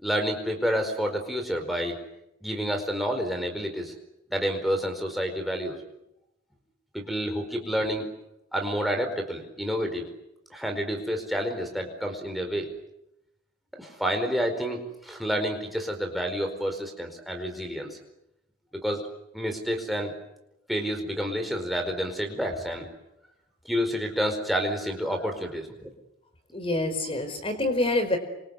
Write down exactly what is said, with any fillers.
Learning prepares us for the future by giving us the knowledge and abilities that employers and society values. People who keep learning are more adaptable, innovative, and ready to face challenges that comes in their way. And finally, I think learning teaches us the value of persistence and resilience because mistakes and failures become lessons rather than setbacks, and curiosity turns challenges into opportunities. Yes, yes. I think we had a